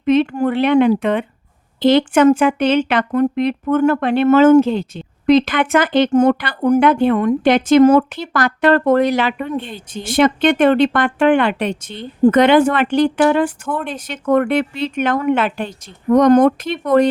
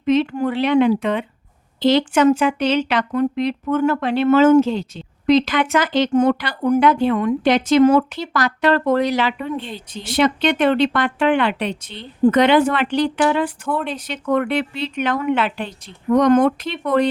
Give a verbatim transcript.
पीठ मुरल्यानंतर एक चमचा तेल टाकून पीठ पूर्णपणे मळून घ्यायचे। पिठाचा एक मोठा उंडा घेऊन त्याची मोठी पातळ पोळी लाटून घ्यायची। शक्य तेवढी पातळ लाटायची। गरज वाटली तरच थोडेसे कोरडे पीठ लावून लाटायची व मोठी पोळी